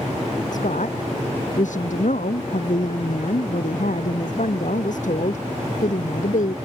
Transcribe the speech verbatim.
Spot, wishing to know of the young man what he had in his bundle, was told that he had a baby.